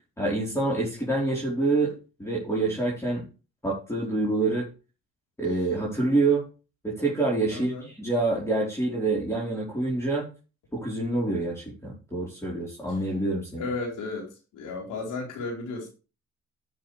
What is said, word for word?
Ya, insan o eskiden yaşadığı ve o yaşarken tattığı duyguları, eee, hatırlıyor ve tekrar Hı hı. yaşayamayacağı gerçeğiyle de yan yana koyunca çok hüzünlü oluyor gerçekten. Doğru söylüyorsun, anlayabiliyorum seni. Evet, evet. Ya, bazen kırabiliyor